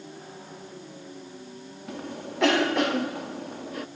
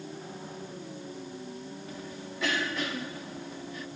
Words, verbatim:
(no speech)